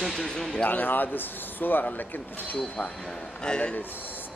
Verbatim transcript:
يعني هذه الصور اللي كنت تشوفها هنا على